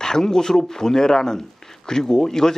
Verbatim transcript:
다른 곳으로 보내라는, 그리고 이것에